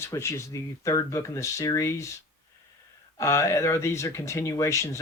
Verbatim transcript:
which is the third book in the series. Uh, these are continuations